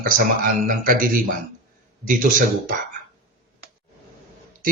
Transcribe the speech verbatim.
kasamaan ng kadiliman dito sa lupa.